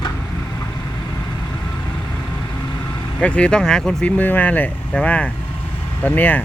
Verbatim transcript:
ก็คือต้องหาคนฝีมือมาแหละแต่ว่าตอนเนี้ย